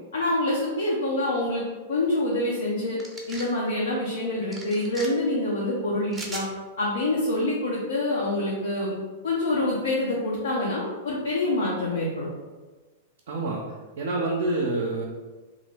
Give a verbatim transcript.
ஆனா அவங்கள சுத்தி இருக்கவங்க அவங்களுக்கு கொஞ்சம் உதவி செஞ்சு, இந்த மாதிரியெல்லாம் விஷயங்கள் இருக்கு. இதுலருந்து நீங்க வந்து பொருள் ஈட்டலாம். அப்படின்னு சொல்லிக் குடுத்து, அவங்களுக்கு கொஞ்சம் ஒரு உத்வேகத்த குடுத்தாங்கன்னா, ஒரு பெரிய மாற்றம் ஏற்படும். ஆமா. ஏன்னா வந்து